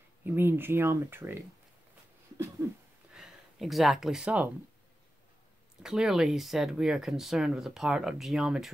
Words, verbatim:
You mean geometry. Exactly so. Clearly, he said, we are concerned with the part of geometry